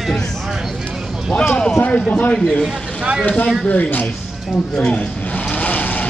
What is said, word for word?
Watch out the tires behind you. That sounds very nice. Sounds very nice.